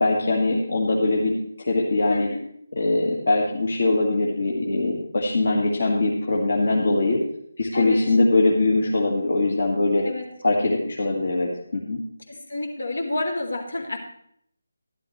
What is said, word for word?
Belki, hani, onda böyle bir tere Hı yani, hı. eee, belki bu şey olabilir, bir, eee, başından geçen bir problemden dolayı Evet. psikolojisinde böyle büyümüş olabilir. O yüzden böyle Evet. hareket etmiş olabilir, evet. Hı hı. Kesinlikle öyle. Bu arada zaten er